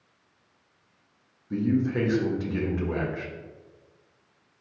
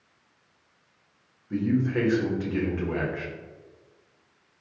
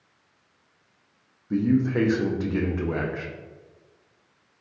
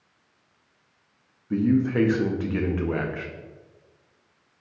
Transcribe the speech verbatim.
The youth hastened to get into action.